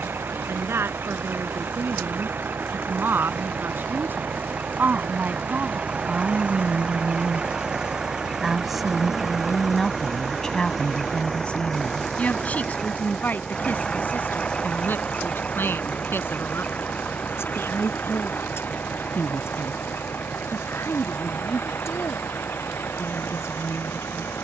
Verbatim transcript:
And that for a very good reason, because the mob has rushed into it. Oh my God. I really believe absolutely nothing which happened before this evening. You have cheeks which invite the kiss of a sister, and lips which claim the kiss of a lover. It's very cold, he whispered. He's hiding, and I'm dead. Dead is wonderful.